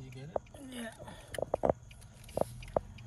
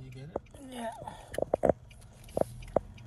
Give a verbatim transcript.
You get it? Yeah.